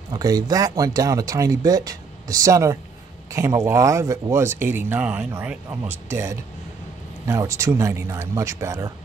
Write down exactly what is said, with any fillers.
Okay, that went down a tiny bit. The center came alive. It was eighty-nine, right? Almost dead. Now it's two ninety-nine, much better.